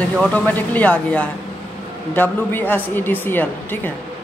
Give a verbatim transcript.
देखिए ऑटोमेटिकली आ गया है W B S E D C L, ठीक है।